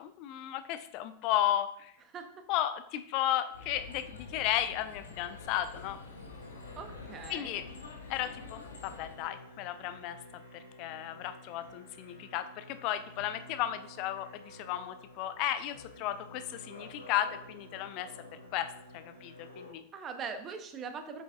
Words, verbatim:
Mhmm, ma questo è un po' un po' tipo che dedicherei al mio fidanzato, no? Okay. Quindi ero tipo: "Vabbè dai, me l'avrà messa perché avrà trovato un significato", perché poi tipo la mettevamo e dicevo e dicevamo tipo: "Eh, io c'ho trovato questo significato e quindi te l'ho messa per questo", cioè capito? Quindi Ah beh, voi sceglievate proprio